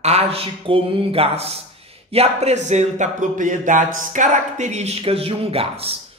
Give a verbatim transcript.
age como um gás e apresenta propriedades características de um gás.